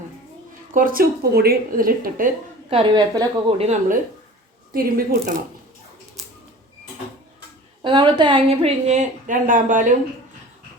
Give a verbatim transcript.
കുറച്ച് ഉപ്പും കൂടി ഇതിലിട്ടിട്ട് കറിവേപ്പിലൊക്കെ കൂടി നമ്മൾ തിരുമ്പി കൂട്ടണം. നമ്മൾ തേങ്ങ പിഴിഞ്ഞ് രണ്ടാം പാലും